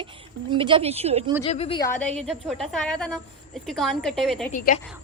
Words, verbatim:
जब मुझे भी, भी याद है ये जब छोटा सा आया था ना, इसके कान कटे हुए थे, ठीक है।